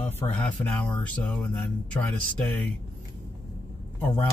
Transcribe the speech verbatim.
uh, for a half an hour or so, and then try to stay around